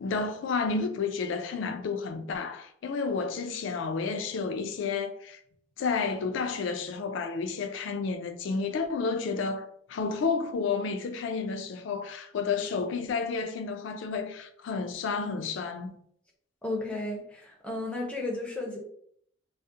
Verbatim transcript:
的话，你会不会觉得它难度很大？因为我之前哦，我也是有一些在读大学的时候吧，有一些攀岩的经历，但我都觉得好痛苦哦。每次攀岩的时候，我的手臂在第二天的话就会很酸很酸。OK，嗯，那这个就涉及。